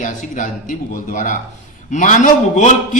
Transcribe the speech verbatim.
ऐतिहासिक राजनीति भूगोल द्वारा। मानव भूगोल की